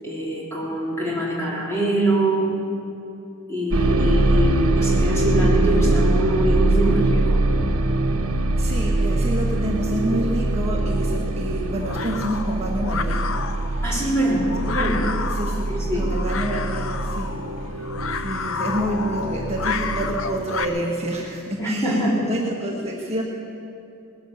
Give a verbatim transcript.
eh, con crema de caramelo y y y se queda así blandito y está muy, muy dulce y muy rico. Sí, eh, sí lo tenemos, es muy rico y, se- y, bueno, nosotros lo hacemos con baño María. Ah, sí, es verdad, es verdad. Sí, sí, con Sí. el baño María, sí. Sí, sí, sí, es muy, muy rico. Entonces, otro postre de herencia. Bueno, Concepción.